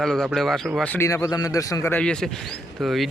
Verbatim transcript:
ચાલો તો આપણે વાસળીના પણ તમને દર્શન કરાવીએ છીએ તો